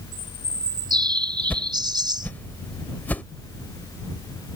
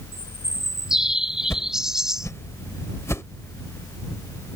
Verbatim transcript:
(no speech)